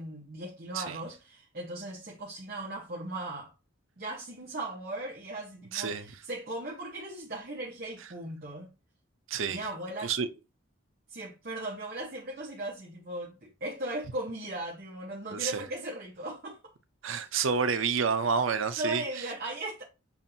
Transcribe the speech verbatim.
diez kilovatios, sí. Entonces se cocina de una forma ya sin sabor y es así tipo, Sí, se come porque necesitas energía y punto. Mi sí. abuela, Incluso, siempre, perdón, mi abuela siempre cocinó así, tipo, esto es comida, tipo, no, no tiene sí. por qué ser rico. Sobreviva, más o menos, sí. Sobrevive, ahí está.